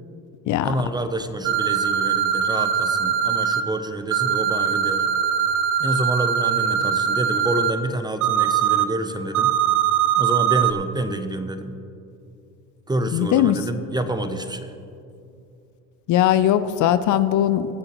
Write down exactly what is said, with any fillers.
Ya. Aman kardeşime şu bileziğimi verin de rahatlasın. Ama şu borcunu ödesin de o bana öder. En son valla bugün annemle tartıştım. Dedim kolundan bir tane altının eksildiğini görürsem dedim. O zaman beni de unut, ben de gidiyorum dedim. Görürsün o zaman dedim. Yapamadı hiçbir şey. Ya yok zaten bu